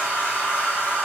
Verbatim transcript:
(no speech)